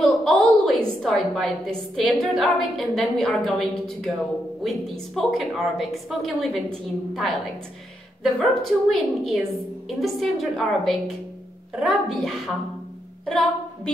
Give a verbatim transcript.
We'll always start by the standard Arabic, and then we are going to go with the spoken Arabic, spoken Levantine dialect. The verb to win is, in the standard Arabic, rabiha, rabiha.